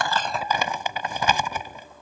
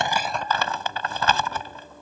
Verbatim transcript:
(no speech)